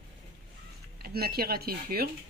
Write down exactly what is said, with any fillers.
عندنا كيغاتيفور